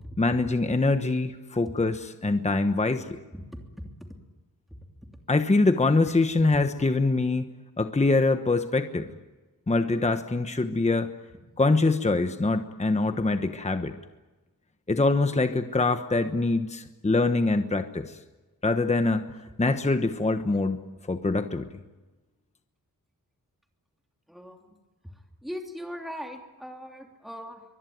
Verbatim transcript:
managing energy, focus, and time wisely. I feel the conversation has given me a clearer perspective. Multitasking should be a conscious choice, not an automatic habit. It's almost like a craft that needs learning and practice, rather than a natural default mode for productivity. Um, yes, you're right. Uh, uh,